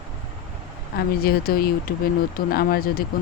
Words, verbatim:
আমি যেহেতু ইউটিউবে নতুন, আমার যদি কোনো